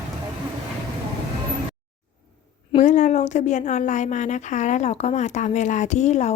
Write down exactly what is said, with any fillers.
เมื่อเราลงทะเบียนออนไลน์มานะคะแล้วเราก็มาตามเวลาที่เรา